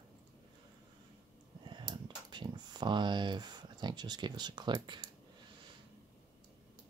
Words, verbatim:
And pin five, I think, just gave us a click.